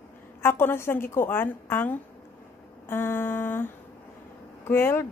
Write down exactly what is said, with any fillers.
Ako na sa gikuan ang uh, grilled